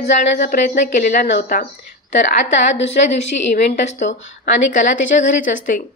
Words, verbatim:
जाण्याचा प्रयत्न केलेला नव्हता. तर आता दुसऱ्या दिवशी इव्हेंट असतो आणि कला तिच्या घरीच असते.